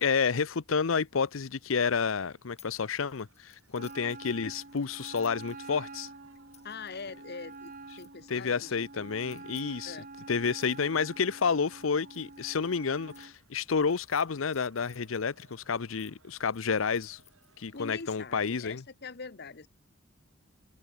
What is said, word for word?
é, refutando a hipótese de que era... Como é que o pessoal chama? Quando tem aqueles pulsos solares muito fortes. Ah, é... é teve essa aí também. Isso, é. teve essa aí também. Mas o que ele falou foi que, se eu não me engano, estourou os cabos, né, da, da rede elétrica, os cabos, de, os cabos gerais que Ninguém conectam sabe. o país. Essa hein? que é a verdade.